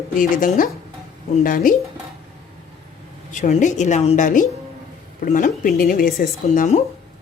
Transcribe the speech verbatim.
ఈ విధంగా ఉండాలి. చూడండి ఇలా ఉండాలి. ఇప్పుడు మనం పిండిని వేసేసుకుందాము.